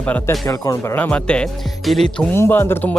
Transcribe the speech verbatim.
ಬರುತ್ತೆ ಅಂತ ಹೇಳ್ಕೊಂಡು ಬರೋಣ. ಮತ್ತು ಇಲ್ಲಿ ತುಂಬ ಅಂದರೆ ತುಂಬ